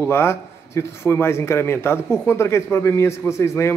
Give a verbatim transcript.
Lá, se foi mais incrementado, por conta daqueles probleminhas que vocês lembram.